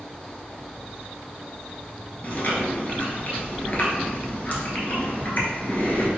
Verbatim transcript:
(no speech)